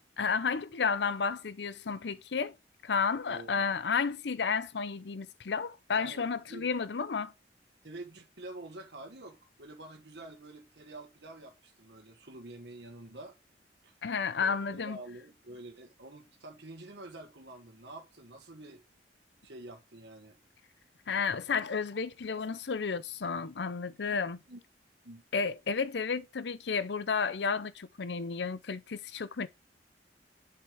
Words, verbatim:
E, Hangi pilavdan bahsediyorsun peki Kaan? E, Ee, Hangisiydi en son yediğimiz pilav? Ben şu an yani hatırlayamadım ama. teveccüh pilav olacak hali yok. Böyle bana güzel böyle bir tereyağlı pilav yapmıştım böyle sulu bir yemeğin yanında. He, Bol anladım. tereyağlı böyle. Onun sen pirincini mi özel kullandın? Ne yaptın? Nasıl bir şey yaptın yani? He, sen Özbek pilavını soruyorsun. Anladım. E, evet evet tabii ki burada yağ da çok önemli. Yağın kalitesi çok önemli.